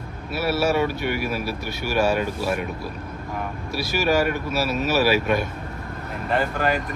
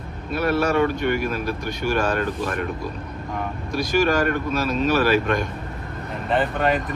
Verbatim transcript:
നിങ്ങൾ എല്ലാവരോടും ചോദിക്കുന്നുണ്ട് തൃശ്ശൂർ ആരെടുക്കും ആരെടുക്കും. തൃശ്ശൂർ ആരെടുക്കുന്നതാണ് നിങ്ങളൊരു അഭിപ്രായം? എന്റെ അഭിപ്രായത്തിൽ